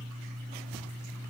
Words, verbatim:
(no speech)